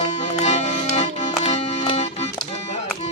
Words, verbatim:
(no speech)